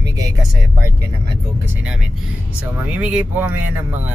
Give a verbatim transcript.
mamimigay kasi part yun ng advocacy namin. So mamimigay po kami ng mga